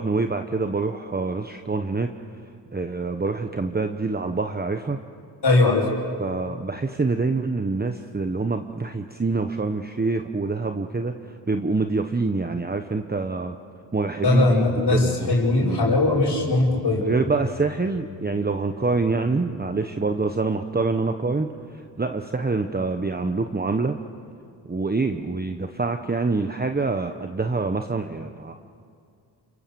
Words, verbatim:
نويبع كده بروح آه، راس شيطان هناك. آه، بروح الكامبات دي اللي على البحر، عارفها. ايوه عارف. فبحس ان دايما الناس اللي هم ناحية سينا وشرم الشيخ ودهب وكده بيبقوا مضيافين، يعني عارف انت، لا مرحبين لا بيك لا، وكده. ناس حلوين حلاوه مش منطقيه. غير بقى الساحل، يعني لو هنقارن، يعني معلش برضه أصل انا محتار ان انا اقارن. لا الساحل انت بيعاملوك معاملة وايه، ويدفعك يعني الحاجة قدها مثلا،